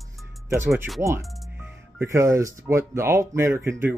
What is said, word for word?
That's what you want. Because what the alternator can do